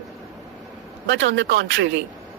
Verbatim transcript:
But on the contrary,